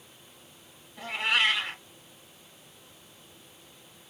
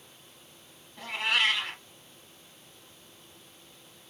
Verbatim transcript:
(no speech)